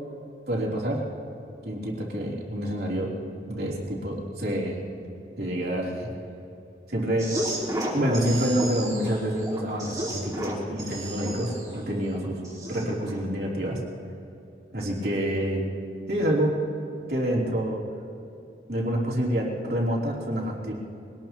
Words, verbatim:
puede pasar. Quien quita que un escenario de este tipo se, se llegue a dar. Siempre, bueno, siempre no, pero muchas veces los avances científicos y tecnológicos han tenido sus repercusiones negativas. Así que sí, es algo que dentro de alguna posibilidad remota suena factible.